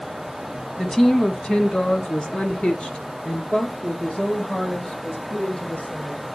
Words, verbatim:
The team of ten dogs was unhitched, and Buck with his own harness was put into the saddle.